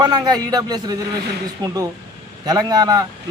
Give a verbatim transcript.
ప్రధానంగా EWS reservation తీసుకుంటూ తెలంగాణ